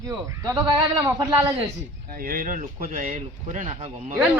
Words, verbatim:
કયો તો તો કાકા પેલા મફતલાલ જ હશે એ હીરો લુખો જો એ લુખો રે નાખા ગોમમાં